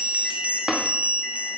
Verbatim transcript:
(no speech)